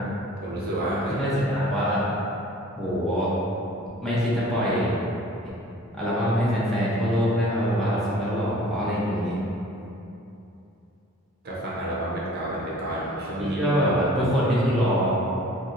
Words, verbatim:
ผมรู้สึกว่าเฮ้ยก็เลยสัญญาว่าโหไม่คิดจะปล่อยอัลบั้มให้แฟนๆทั่วโลกได้มาแบบว่ารับฟังแล้วแบบเพราะอะไรอย่างนี้ก็ฟังอัลบั้มเก่าๆกันไปก่อนครับช่วงนี้พี่คิดว่าแบบทุกคนนี่คือรอ